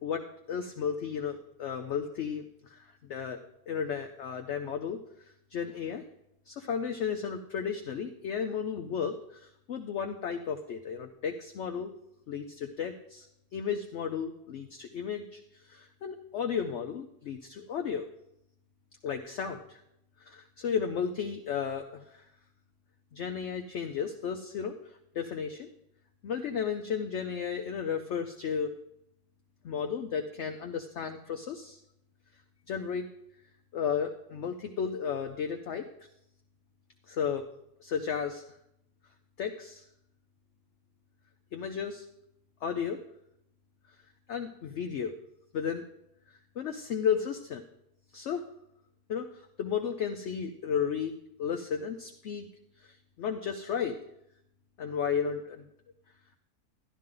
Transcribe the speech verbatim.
What is multi you know uh, multi the you know di- uh, die model gen A I? So foundation is, you know, traditionally A I model work with one type of data. You know, text model leads to text, image model leads to image, and audio model leads to audio, like sound. So you know, multi uh, Gen A I changes this, you know, definition. Multi-dimension Gen A I, you know, refers to model that can understand, process, generate uh, multiple uh, data type, so such as text, images, audio, and video within within a single system. So you know the model can see, read, listen, and speak, not just write. And why, you know